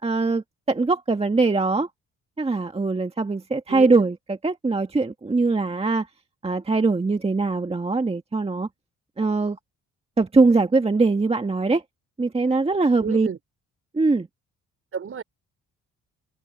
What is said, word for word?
ờ, tận gốc cái vấn đề đó. Chắc là, ừ, lần sau mình sẽ thay đổi cái cách nói chuyện cũng như là á, à, thay đổi như thế nào đó để cho nó, ờ, tập trung giải quyết vấn đề như bạn nói đấy. Mình thấy nó rất là hợp lý. Ừm. Ừm. Đúng rồi.